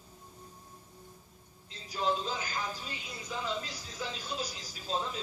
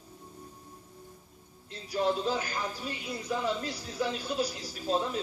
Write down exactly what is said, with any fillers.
این جادوگر حتمی این زن هم مثل زنی خودش استفاده